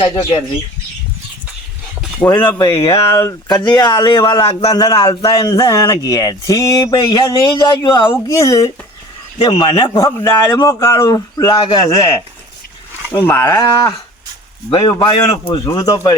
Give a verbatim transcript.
જો ઘેરથી કોઈના પૈસા કદી આલે એવા લાગતા ને હાલતા એમ છે અને ઘેરથી પૈસા લઈ જાજો આવું કી છે તે મને કોક દાળમાં કાળું લાગે છે મારા ભાઈ ભાઈઓને પૂછવું તો પડે.